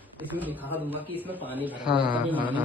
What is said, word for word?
इसमें दिखा दूंगा कि इसमें पानी भरा है। हाँ, हाँ, हाँ, हाँ।